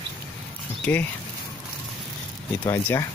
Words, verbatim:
Oke, itu aja.